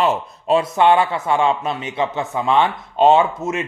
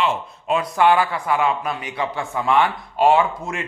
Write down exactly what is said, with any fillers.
और सारा का सारा अपना मेकअप का सामान और पूरे